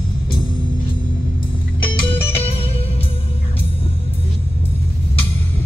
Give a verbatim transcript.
(no speech)